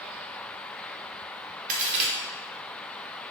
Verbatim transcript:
(no speech)